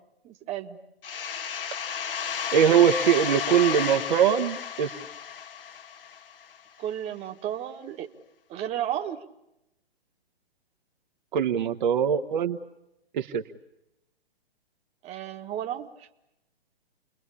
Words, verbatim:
اسألني. ايه هو الشيء اللي كل ما طال اسم؟ كل ما طال غير العمر. كل ما طال اسر. آه هو العمر.